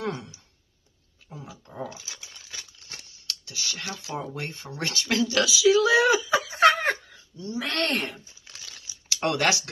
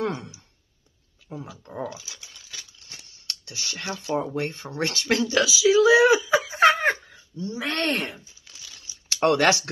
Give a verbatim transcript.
Mm. Oh my God. Does she, how far away from Richmond does she live? Man. Oh, that's good.